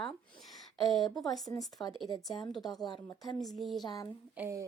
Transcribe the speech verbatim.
E, bu vasitədən istifadə edəcəm. Dodaqlarımı təmizləyirəm. E,